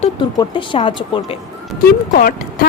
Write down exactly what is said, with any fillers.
দূর করতে সাহায্য করবে। কিমকট